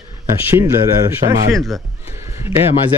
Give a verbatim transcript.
Schindler era chamado. É Schindler. É, mas